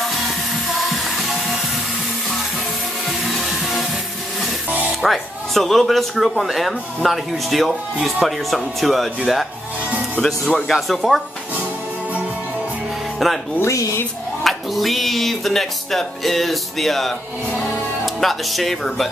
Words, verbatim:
Right, so a little bit of screw up on the M, not a huge deal. Use putty or something to uh, do that. But this is what we got so far. And I believe, I believe the next step is the, uh, not the shaver, but